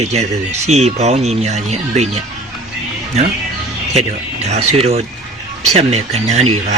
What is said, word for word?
ကျက်ဆိုစီပေါင်းကြီးများချင်းအပိတ်နဲ့နော်အဲ့တော့ဒါဆွေတော်ဖြတ်မဲ့ကဏ္ဍတွေပါ